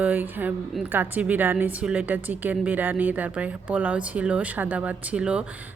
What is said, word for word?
কাচ্চি বিরিয়ানি ছিল, এটা চিকেন বিরিয়ানি, তারপরে পোলাও ছিল, সাদা ভাত ছিল,